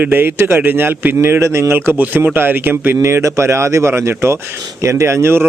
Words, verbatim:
Date കഴിഞ്ഞാൽ പിന്നീട് നിങ്ങൾക്ക് ബുദ്ധിമുട്ടായിരിക്കും. പിന്നീട് പരാതി പറഞ്ഞിട്ടോ എൻ്റെ അഞ്ഞൂറ്